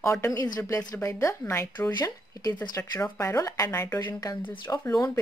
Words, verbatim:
atom is replaced by the nitrogen. It is the structure of pyrrole, and nitrogen consists of lone pair